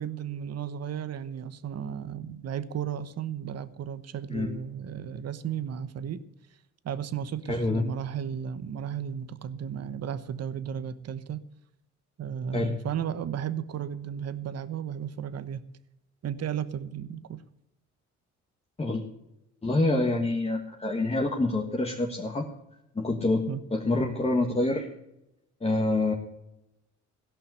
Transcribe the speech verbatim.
جدا من وانا صغير، يعني اصلا انا لعيب كوره، اصلا بلعب كوره بشكل مم. آه، رسمي مع فريق. آه، بس ما وصلتش حلو ده. لمراحل مراحل متقدمه، يعني بلعب في الدوري الدرجه الثالثه. حلو. فانا ب- بحب الكوره جدا، بحب العبها وبحب اتفرج عليها. انت ايه علاقتك بالكوره؟ والله يعني يعني هي علاقة متوترة شوية بصراحة. أنا كنت بت- اه. بتمرن كورة وأنا صغير. آه